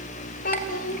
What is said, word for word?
Daddy.